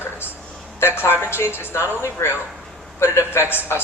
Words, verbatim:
that climate change is not only real, but it affects us